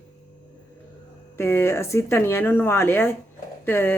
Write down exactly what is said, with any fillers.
ਤੇ ਅਸੀਂ ਧਨੀਆ ਨੂੰ ਨਵਾ ਲਿਆ ਤੇ